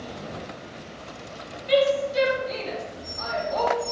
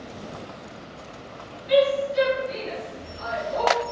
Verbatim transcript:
Mister Penis, I hope